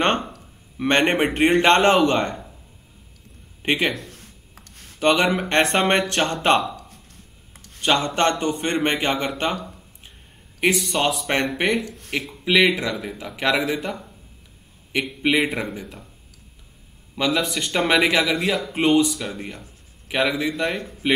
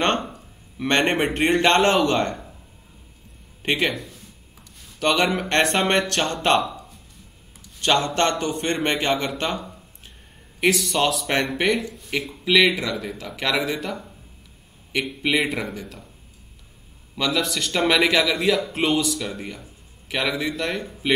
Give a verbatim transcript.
ना मैंने मटेरियल डाला हुआ है, ठीक है। तो अगर ऐसा मैं चाहता चाहता तो फिर मैं क्या करता, इस सॉस पैन पे एक प्लेट रख देता। क्या रख देता? एक प्लेट रख देता। मतलब सिस्टम मैंने क्या कर दिया, क्लोज कर दिया। क्या रख देता है? प्लेट।